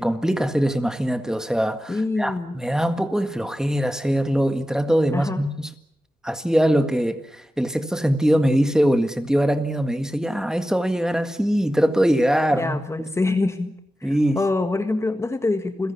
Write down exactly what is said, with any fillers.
complica hacer eso, imagínate, o sea, me da, Sí, me da un poco de flojera hacerlo y trato de más o ajá, menos, hacía lo que el sexto sentido me dice o el sentido arácnido me dice, ya, eso va a llegar así y trato de llegar, ¿no? ya, pues sí. Sí, O, por ejemplo, ¿no se te dificulta?